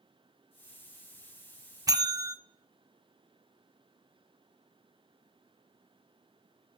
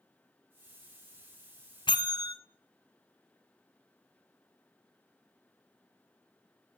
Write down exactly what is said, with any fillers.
(no speech)